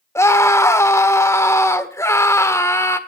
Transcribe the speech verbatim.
Ah!